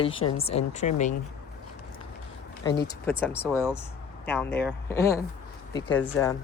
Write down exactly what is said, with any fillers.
and trimming. I need to put some soils down there because um,